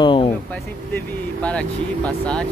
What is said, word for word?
Meu pai sempre teve Paraty, Passat.